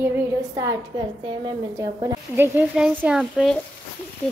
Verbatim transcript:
ये video start करते हैं, मैं मिलती हूँ आपको। देखिए फ्रेंड्स, यहाँ पे